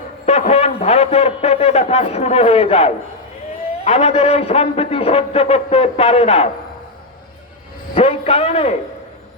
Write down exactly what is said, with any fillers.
তখন ভারতের পেটে ব্যথা শুরু হয়ে যায়। আমাদের এই সম্প্রীতি সহ্য করতে পারে না, যেই কারণে